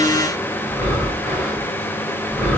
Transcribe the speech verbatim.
(no speech)